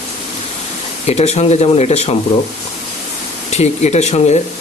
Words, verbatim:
এটার সঙ্গে যেমন এটা সম্পর্ক, ঠিক এটার সঙ্গে